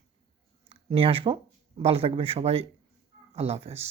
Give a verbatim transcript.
নিয়ে আসবো। ভালো থাকবেন সবাই। আল্লাহ হাফেজ।